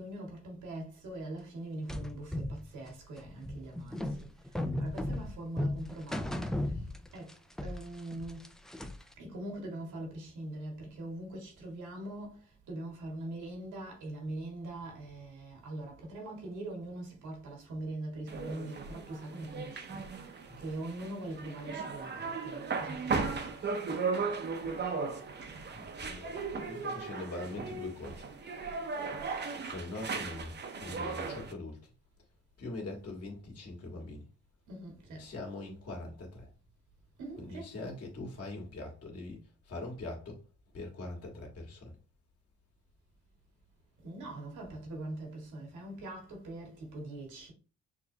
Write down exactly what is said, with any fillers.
ognuno porta un pezzo e alla fine viene fuori un buffet pazzesco, e anche gli avanzi. Allora, questa è una formula comprovata. Eh, um, e comunque dobbiamo farlo a prescindere, perché ovunque ci troviamo dobbiamo fare una merenda, e la merenda è... Allora, potremmo anche dire ognuno si porta la sua merenda per i suoi amici, però tu sai che ognuno vuole provare ciò. Facendo banalmente due cose. Cioè, il nostro numero, diciotto adulti, più mi hai detto venticinque bambini. Mm-hmm, certo. Siamo in quarantatré. Mm-hmm, Quindi certo. Se anche tu fai un piatto, devi fare un piatto per quarantatré persone. No, non fai un piatto per quarantatré persone, fai un piatto per tipo dieci.